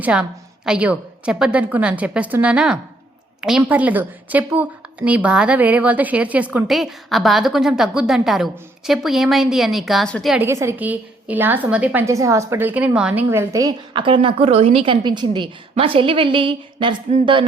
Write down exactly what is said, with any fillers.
శ్యామ్, అయ్యో చెప్పొద్దనుకున్నాను, చెప్పేస్తున్నానా? ఏం పర్లేదు చెప్పు. నీ బాధ వేరే వాళ్ళతో షేర్ చేసుకుంటే ఆ బాధ కొంచెం తగ్గుద్దంటారు. చెప్పు ఏమైంది అనిక శృతి అడిగేసరికి, ఇలా సుమతి పనిచేసే హాస్పిటల్కి నేను మార్నింగ్ వెళ్తే అక్కడ నాకు రోహిణి కనిపించింది. మా చెల్లి వెళ్ళి నర్సుతో